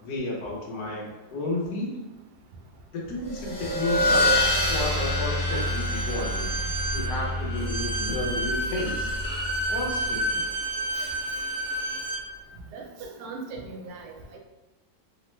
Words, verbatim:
way about my own field. The tools and techniques are what are constantly evolving. You have to be able to learn new things constantly. That's the constant in life. I